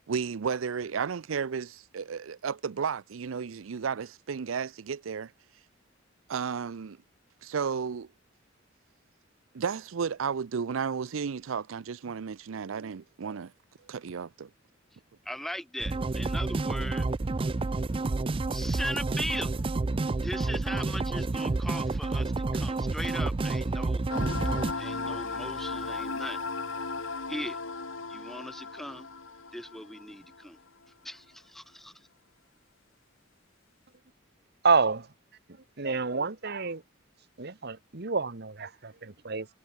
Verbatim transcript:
We whether it, I don't care if it's uh, up the block. You know, you you got to spend gas to get there. Um, so that's what I would do when I was hearing you talk. I just want to mention that. I didn't want to cut you off though. I like that. In other words, send a bill. This is how much it's gonna cost for us to come. Straight up, ain't no, ain't no motion, ain't nothing. Here, you want us to come? This is where we need to come. Oh, now one thing, now you all know that stuff in place.